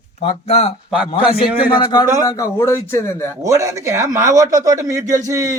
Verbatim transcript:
పక్క పక్క ఓడ ఇచ్చేది ఓడేందుకే మా ఓట్లతోటి మీరు గెలిచి